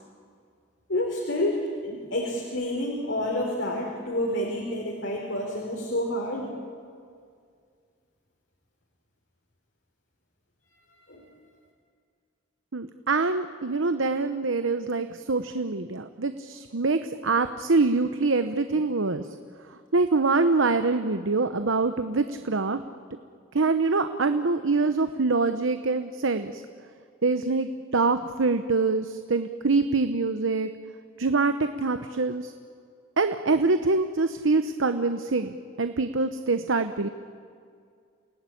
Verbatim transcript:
You know, still explaining all of that to a very terrified person is so hard. Hmm. And you know, then there is like social media, which makes absolutely everything worse. Like one viral video about witchcraft can, you know, undo years of logic and sense. There's like dark filters, then creepy music, dramatic captions, and everything just feels convincing, and people they start believing.